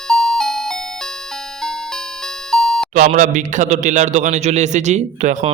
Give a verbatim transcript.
তো আমরা বিখ্যাত টেলার দোকানে চলে এসেছি। তো এখন